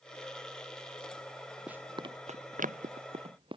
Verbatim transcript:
(no speech)